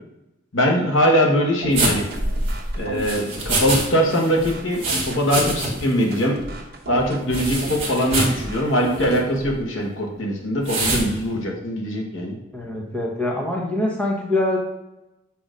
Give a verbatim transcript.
Ben hala böyle şey hani e, kapalı tutarsam raketi topa daha çok spin vereceğim. Daha çok dönecek top falan diye düşünüyorum. Halbuki alakası yokmuş yani kort tenisinde. Topla yüz vuracaksın gidecek yani. Evet evet ya ama yine sanki biraz